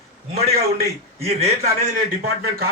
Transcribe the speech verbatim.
ఉమ్మడిగా ఉండి ఈ రేట్లు అనేది నేను డిపార్ట్మెంట్